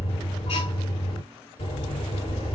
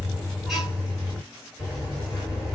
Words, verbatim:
(no speech)